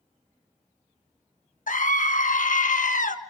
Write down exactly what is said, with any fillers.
(no speech)